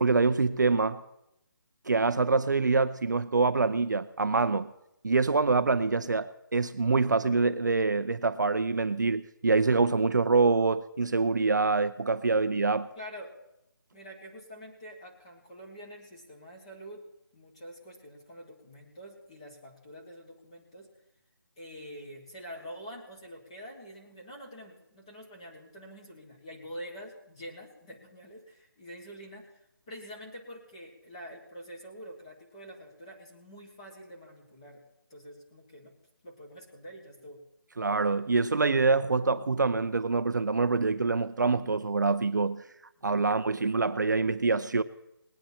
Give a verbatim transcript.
porque no hay un sistema que haga esa trazabilidad, sino es todo a planilla, a mano. Y eso cuando da planilla sea, es muy fácil de, de, de estafar y mentir. Y ahí se causa muchos robos, inseguridades, poca fiabilidad. Claro, mira que justamente acá en Colombia en el sistema de salud, muchas cuestiones con los documentos y las facturas de esos documentos eh, se las roban o se lo quedan y dicen que no, no tenemos, no tenemos pañales, no tenemos insulina. Y hay bodegas llenas de pañales y de insulina, precisamente porque la, el proceso burocrático de la factura es muy fácil de manipular. Entonces es como que no, pues, lo podemos esconder y ya estuvo. Claro, y eso es la idea justa, justamente cuando presentamos el proyecto, le mostramos todos esos gráficos, hablábamos, hicimos la previa investigación